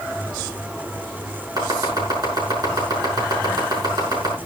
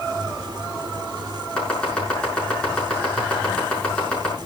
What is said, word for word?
(no speech)